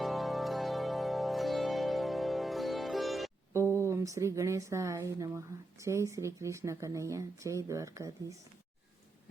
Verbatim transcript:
ઓમ શ્રી ગણેશાય નમઃ. જય શ્રી કૃષ્ણ કનૈયા, જય દ્વારકાધીશ.